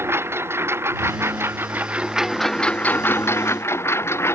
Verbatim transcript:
(no speech)